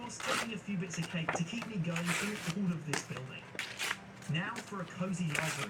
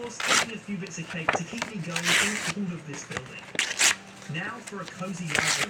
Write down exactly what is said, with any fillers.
A few bits of cake to keep me going in all of this building. Now for a cozy library.